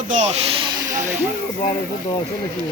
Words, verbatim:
দশ বারোশো দশ